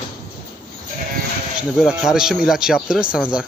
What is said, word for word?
Şimdi böyle karışım ilaç yaptırırsanız arkadaşlar